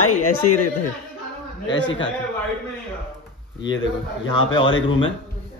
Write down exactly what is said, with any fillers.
भाई ऐसे ही रहते हैं, ऐसे ही खाते। ये देखो यहाँ पे और एक रूम है,